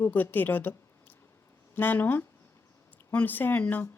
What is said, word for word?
ಗೊತ್ತಿರೋದು. ನಾನು ಹುಣಸೆ ಹಣ್ಣು